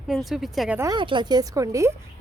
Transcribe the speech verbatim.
నేను చూపించా కదా, అట్లా చేసుకోండి.